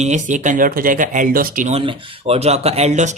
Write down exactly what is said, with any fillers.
ये second convert हो जाएगा एल्डोस्टेरोन में। और जो आपका एल्डोस्टेरोन